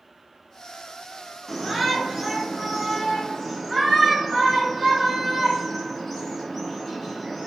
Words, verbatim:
(no speech)